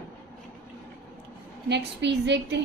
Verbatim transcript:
Next piece देखते हैं।